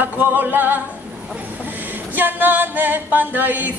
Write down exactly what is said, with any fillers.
Κόλλα, για να είναι πάντα η